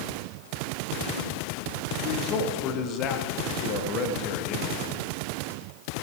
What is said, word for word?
The results were disastrous to our hereditary enemy.